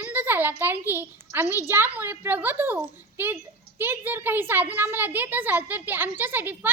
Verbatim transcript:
आनंद झाला, कारण की आम्ही ज्यामुळे प्रगत होऊ ते तेच जर काही साधन आम्हाला देत असाल तर ते आमच्यासाठी